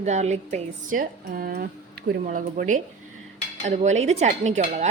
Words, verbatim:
Garlic paste, കുരുമുളക് പൊടി, അതുപോലെ ഇത് ചട്നിക്കുള്ളതാണ്.